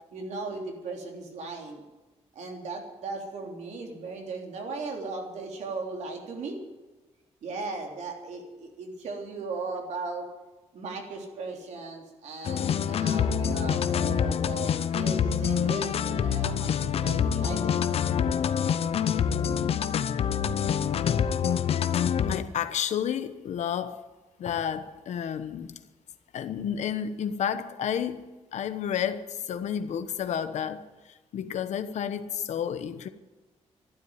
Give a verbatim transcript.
you know if the person is lying. And that that for me is very interesting. That's why I love the show Lie to Me. Yeah, that it, it it shows you all about microexpressions and how you know this and this. I I actually love that, um, and, and in fact, I I've read so many books about that because I find it so interesting.